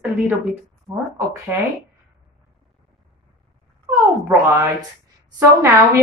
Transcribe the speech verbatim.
a little bit more. Okay. All right. So now we